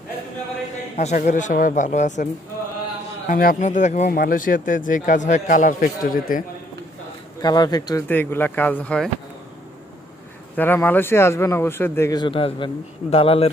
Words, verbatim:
আশা করি সবাই ভালো আছেন। আমি আপনাদের দেখাবো মালয়েশিয়াতে যে কাজ হয় কালার ফ্যাক্টরিতে। কালার ফ্যাক্টরিতে এগুলা কাজ হয়। যারা মালয়েশিয়া আসবেন অবশ্যই দেখে শুনে আসবেন। দালালের